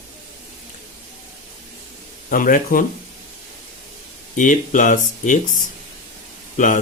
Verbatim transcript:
আমরা এখন a plus x plus